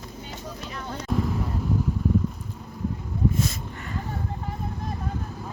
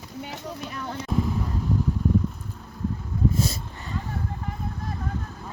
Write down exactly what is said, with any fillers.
แม่ก็ไม่เอา